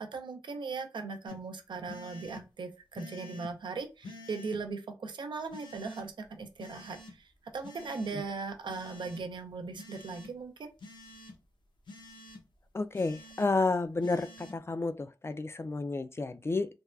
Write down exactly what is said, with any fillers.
Atau mungkin ya karena kamu sekarang lebih aktif kerjanya di malam hari, jadi lebih fokusnya malam nih padahal harusnya kan istirahat. Atau mungkin ada, eee, bagian yang lebih sulit lagi mungkin? Oke, eee, bener kata kamu tuh tadi semuanya. Jadi